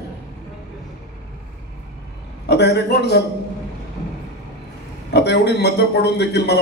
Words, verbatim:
आता हे रेकॉर्ड झालं. आता एवढी मतं पडून देखील मला